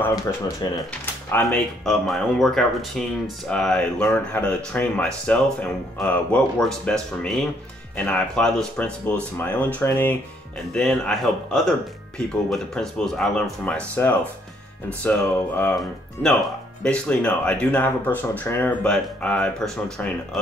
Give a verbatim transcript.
I'm a personal trainer. I make up my own workout routines. I learn how to train myself and uh, what works best for me. And I apply those principles to my own training. And then I help other people with the principles I learned from myself. And so, um, no, basically no, I do not have a personal trainer, but I personal train others.